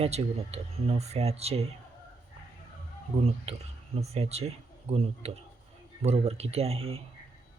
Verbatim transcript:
नफ्याचे गुणोत्तर नफ्याचे गुणोत्तर नफ्याचे गुणोत्तर बरोबर किती आहे